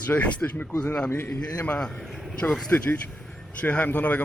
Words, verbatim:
że jesteśmy kuzynami i nie ma czego wstydzić. Przyjechałem do Nowego